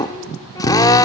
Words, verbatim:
(no speech)